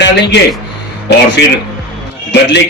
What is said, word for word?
डालेंगे और फिर बदले